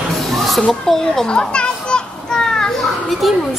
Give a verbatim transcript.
成個煲咁大。呢啲唔